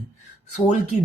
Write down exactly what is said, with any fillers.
soul की